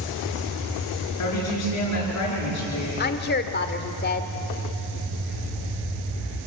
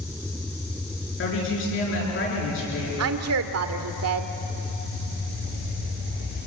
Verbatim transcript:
How did you stand that fight initially? I'm cured, Father, he said.